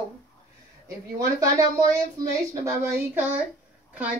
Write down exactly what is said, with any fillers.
If you want to find out more information about my e-card, contact